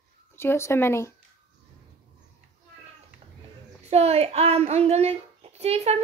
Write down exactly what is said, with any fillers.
Because you got so many. So, um, I'm going to see if I'm